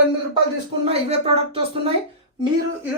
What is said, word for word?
ఎనిమిది రూపాయలు తీసుకున్నా ఇవే ప్రోడక్ట్స్ వస్తున్నాయి. మీరు